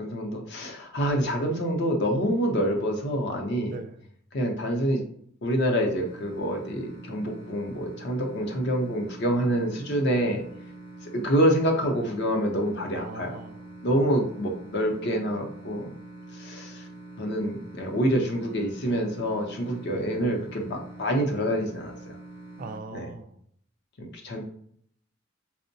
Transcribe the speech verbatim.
자금성도 아 근데 자금성도 너무 넓어서 아니 네. 그냥 단순히 우리나라 이제 그 뭐 어디 경복궁 뭐 창덕궁, 창경궁 구경하는 수준의 그걸 생각하고 구경하면 너무 발이 아파요. 아. 너무 뭐 넓게 해놔 갖고 저는 네 오히려 중국에 있으면서 중국 여행을 그렇게 막 많이 돌아다니진 않았어요. 네. 아. 좀 귀찮